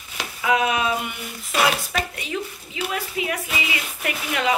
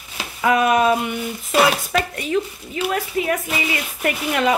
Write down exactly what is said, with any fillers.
Um, so expect U, USPS lately it's taking a lot